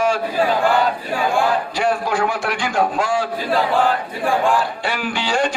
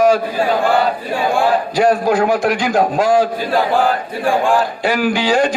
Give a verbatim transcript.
जय बसुमतारी जिंदाबाद एनडीए